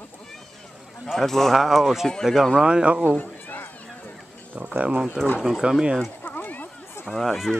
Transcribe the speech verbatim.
That's a little high. Oh, shit, they're going to run. Uh oh. Thought that one on third was going to come in. All right, here.